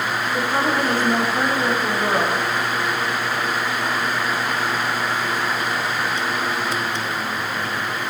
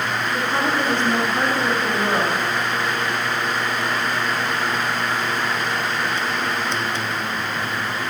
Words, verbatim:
There probably is no harder working world.